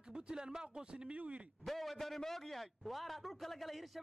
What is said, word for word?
Puntland ma aqoonsin miyuu yiri boo wadani ma og yahay waara dhulka la galay hirsha